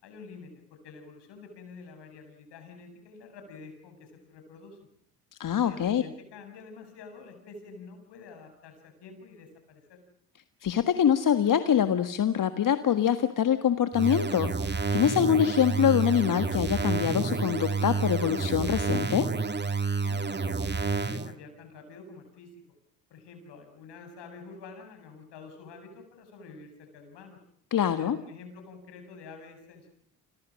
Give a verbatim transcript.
Hay un límite porque la evolución depende de la variabilidad genética y la rapidez con que se reproducen. Ah, Si el ok. ambiente cambia demasiado, la especie no puede adaptarse a tiempo y desaparecer. Fíjate que no sabía que la evolución rápida podía afectar el comportamiento. ¿Tienes algún ejemplo de un animal que haya cambiado su conducta por evolución reciente? Sí, el comportamiento puede cambiar tan rápido como el físico. Por ejemplo, algunas aves urbanas han ajustado sus hábitos para sobrevivir cerca de humanos. Claro. ¿Quieres un ejemplo concreto de aves